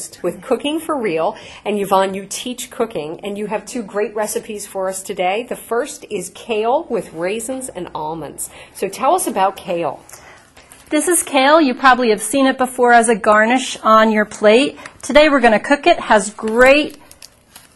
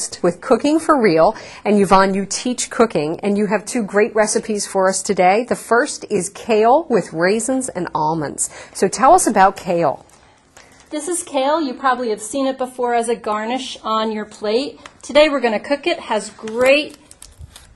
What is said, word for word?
with Cooking for Real, and Yvonne, you teach cooking, and you have two great recipes for us today. The first is kale with raisins and almonds. So tell us about kale. This is kale. You probably have seen it before as a garnish on your plate. Today we're going to cook it. It has great